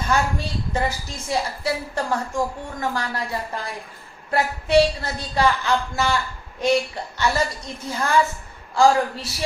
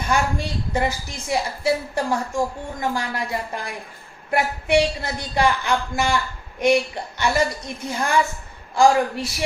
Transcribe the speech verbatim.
धार्मिक दृष्टि से अत्यंत महत्वपूर्ण माना जाता है। प्रत्येक नदी का अपना एक अलग इतिहास और विशेष